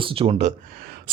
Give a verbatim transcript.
വിശ്വസിച്ചുകൊണ്ട്